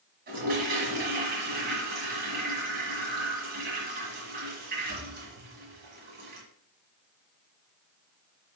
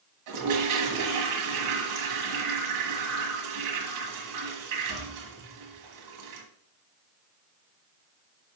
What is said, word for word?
(no speech)